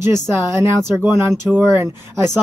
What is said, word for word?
just uh, announced they're going on tour, and I saw